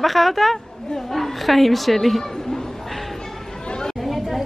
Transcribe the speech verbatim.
בחרת? חיים שלי.